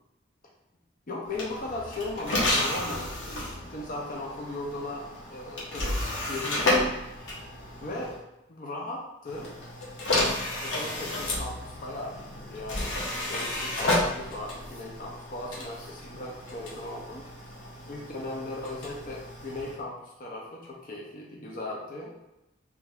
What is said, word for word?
Yok, benim bu kadar şey olmadı. Gittim zaten okul yurduna e, ve rahattı. Özellikle kampüslara, yani Güney Kampüs, Boğaz Üniversitesi İdrak Mezunu oldum. İlk dönemde özellikle Güney Kampüs tarafı çok keyifliydi, güzeldi.